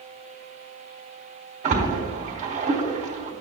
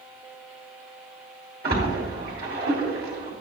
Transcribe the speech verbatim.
(no speech)